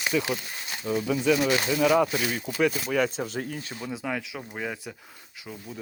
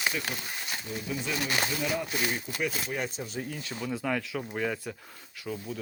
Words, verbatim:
цих от бензинових генераторів і купити бояться вже інші, бо не знають, що, бояться, що буде